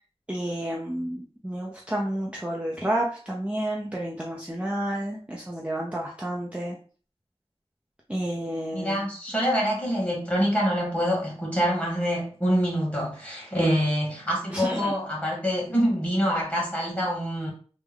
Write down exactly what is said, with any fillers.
Em, me gusta mucho el rap también, pero internacional, eso me levanta bastante. Eh, Mira, yo la verdad que la electrónica no la puedo escuchar más de un minuto. Eh, hace poco, aparte, vino acá a Salta un